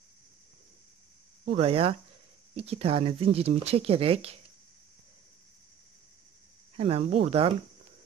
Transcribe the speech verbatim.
buraya iki tane zincirimi çekerek hemen buradan